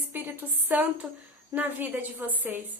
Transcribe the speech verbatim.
Espírito Santo na vida de vocês.